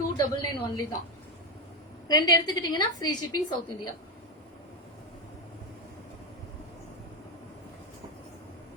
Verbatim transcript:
Two double nine only தான். ரெண்டு எடுத்துக்கிட்டீங்கன்னா ஃப்ரீ ஷிப்பிங் சவுத் இந்தியா.